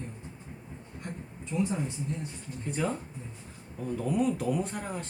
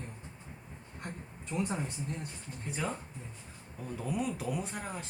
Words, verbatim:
좋은 사람 있으면 헤어졌으면. 그죠? 네. 어, 너무 너무 사랑하시